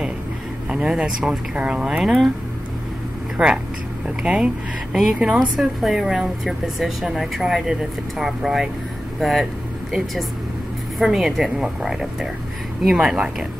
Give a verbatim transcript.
I know that's North Carolina. Correct. Okay. Now you can also play around with your position. I tried it at the top right, but it just, for me, it didn't look right up there. You might like it.